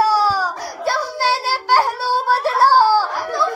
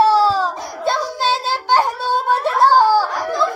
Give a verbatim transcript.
जब मैंने पहलू बदला तो